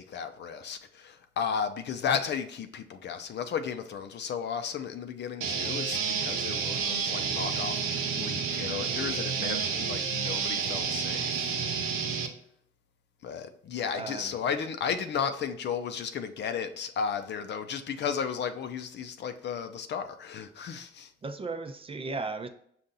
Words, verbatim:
take that risk. Uh, because that's how you keep people guessing. That's why Game of Thrones was so awesome in the beginning too, is because they were willing to like knock off lead characters and it meant like nobody felt safe. But yeah, I did. So I didn't. I did not think Joel was just gonna get it uh, there though, just because I was like, well, he's he's like the the star. That's what I was. Yeah, I was